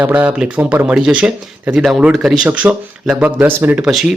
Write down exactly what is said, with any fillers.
આપણા પ્લેટફોર્મ પર મળી જશે, ત્યાંથી ડાઉનલોડ કરી શકશો. લગભગ દસ મિનિટ પછી